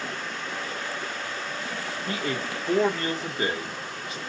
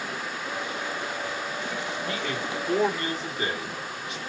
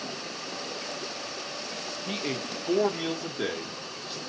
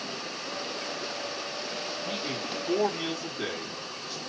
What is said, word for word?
He ate four meals a day.